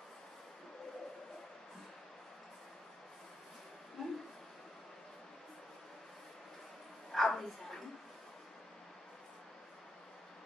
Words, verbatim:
I'll be